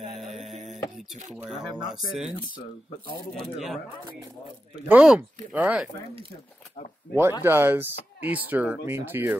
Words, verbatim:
And he took away all our sins. Boom! All right. What does Easter mean to you?